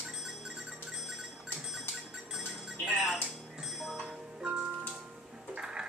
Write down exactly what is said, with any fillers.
Yeah.